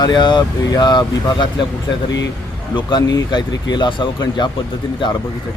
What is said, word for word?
या विभागातल्या कुठल्या तरी लोकांनी काहीतरी केलं असावं, कारण ज्या पद्धतीने त्या अर्भकीचं